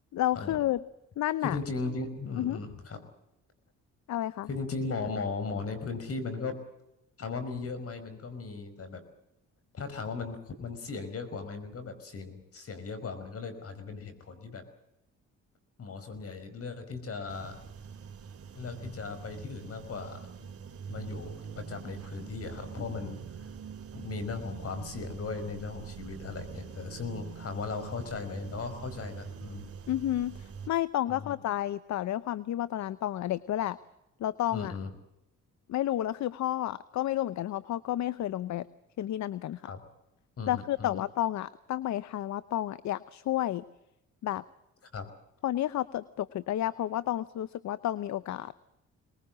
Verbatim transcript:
เราเออคือนั่นน่ะคือจริงๆจริงอือือฮึมอืมครับอะไรคะคือจริงๆหมอหมอหมอในพื้นที่มันก็ถามว่ามีเยอะไหมมันก็มีแต่แบบถ้าถามว่ามันมันเสี่ยงเยอะกว่าไหมมันก็แบบเสี่ยงเสี่ยงเยอะกว่ามันก็เลยอาจจะเป็นเหตุผลที่แบบหมอส่วนใหญ่เลือกที่จะเลือกที่จะไปที่อื่นมากกว่ามาอยู่ประจำในพื้นที่อะครับเพราะมันมีเรื่องของความเสี่ยงด้วยในเรื่องของชีวิตอะไรเงี้ยเออซึ่งถามว่าเราเข้าใจไหมเราก็เข้าใจนะอืมอือฮึไม่ตองอืมก็เข้าใจแต่ด้วยความที่ว่าตอนนั้นตองอะเด็กด้วยแหละเราตองอะอืมอืมไม่รู้แล้วคือพ่ออะก็ไม่รู้เหมือนกันเพราะพ่อก็ไม่เคยลงไปพื้นที่นั้นเหมือนกันค่ะครับอืมแล้วคือแต่อืมว่าตองอะตั้งปณิธานว่าตองอะอยากช่วยแบบครับคนที่เขาตกตกถึงได้ยากเพราะว่าตองรู้สึกว่าตองมีโอกาส